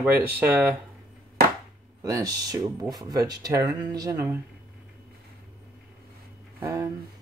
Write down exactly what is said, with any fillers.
But it's uh, I think it's suitable for vegetarians anyway. Um.